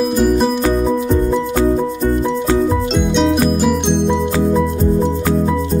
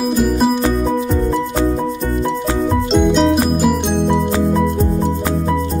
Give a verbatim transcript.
(no speech)